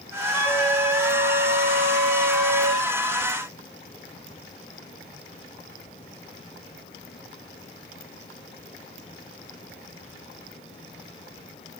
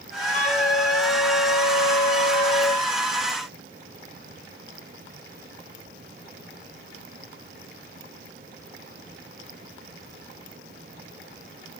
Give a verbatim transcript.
(no speech)